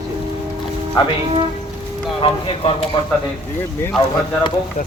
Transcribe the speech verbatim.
আমি সংঘের কর্মকর্তাদের আহ্বান জানাবো